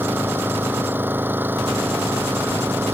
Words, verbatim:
(no speech)